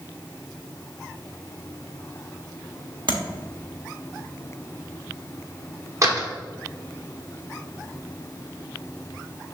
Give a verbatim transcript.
(no speech)